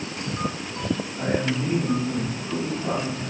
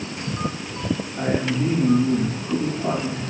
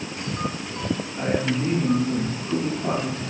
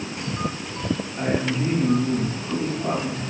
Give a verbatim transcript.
I am leaving you to be found.